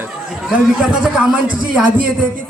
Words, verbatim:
विकासाच्या कामांची जी यादी येते ती